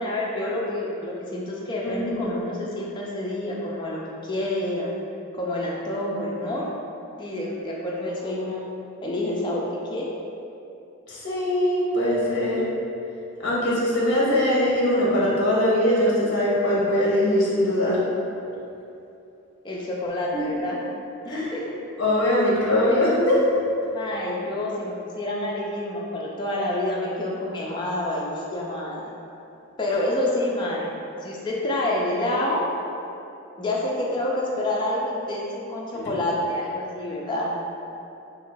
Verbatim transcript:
A ver, yo lo que lo que siento es que depende cómo uno se sienta ese día, como a lo que quiera, como el antojo, el humor, y de de acuerdo a eso ahí uno elige el sabor que quiere. Sí, puede ser. Aunque si usted me hace elegir uno para toda la vida, ya usted sabe cuál voy a elegir sin dudar. El chocolate, ¿verdad? Obviamente, obvio. Mae, yo si me pusieran a elegir uno para toda la vida, me quedo con mi helado de vainilla, mae. Pero eso sí, mae, si usted trae el helado, ya sé que tengo que esperar algo intenso con chocolate, algo así, ¿verdad?